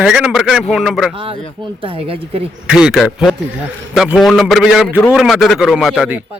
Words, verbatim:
ਹੈਗਾ ਨੰਬਰ ਘਰੇ phone number? ਹਾਂ ਫੋਨ ਤਾਂ ਹੈਗਾ ਜੀ ਘਰੇ। ਠੀਕ ਹੈ ਤਾਂ ਫੋਨ ਨੰਬਰ ਵੀ ਜਰੂਰ ਮਦਦ ਕਰੋ ਮਾਤਾ ਦੀ।